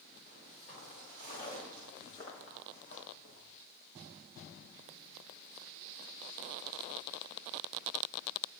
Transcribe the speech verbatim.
(no speech)